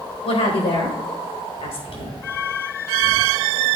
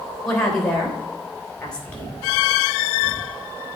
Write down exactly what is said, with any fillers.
"What have you there?" asked the king.